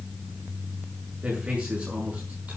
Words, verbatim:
Their faces almost